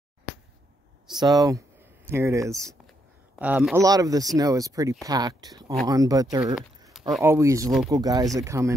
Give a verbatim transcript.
So here it is. Um, a lot of the snow is pretty packed on, but there are always local guys that come in